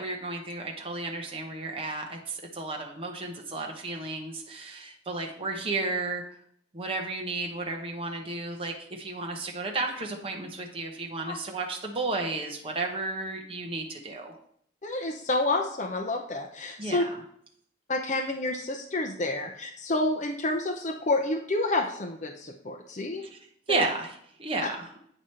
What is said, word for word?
you're going through. I totally understand where you're at. It's it's a lot of emotions, it's a lot of feelings, but like we're here, whatever you need, whatever you want to do. Like if you want us to go to doctor's appointments with you, if you want us to watch the boys, whatever you need to do. That is so awesome. I love that. So, Yeah. like having your sisters there. So, in terms of support, you do have some good support. See? So, Yeah. Yeah.